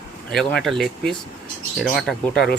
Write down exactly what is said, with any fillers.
এরকম একটা leg piece, এরকম একটা গোটা রসুন